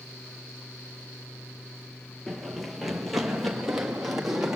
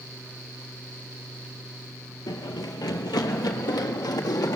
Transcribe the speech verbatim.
(no speech)